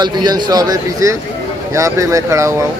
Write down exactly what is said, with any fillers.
Vision shop है पीछे, यहाँ पे मैं खड़ा हुआ हूँ।